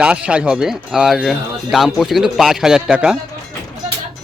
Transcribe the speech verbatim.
চার সাজ হবে আর দাম পড়ছে কিন্তু পাঁচ হাজার টাকা।